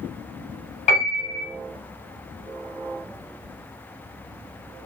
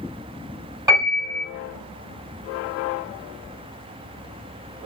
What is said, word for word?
(no speech)